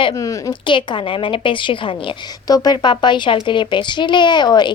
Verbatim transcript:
Cake खाना है, मैंने पेस्ट्री खानी है। तो फिर पापा ईशाल के लिए पेस्ट्री ले आए और